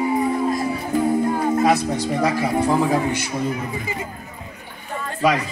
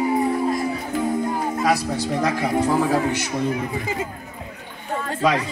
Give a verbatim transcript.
Aspetta, aspetta, a capo, fammi capire, voglio proprio. Vai.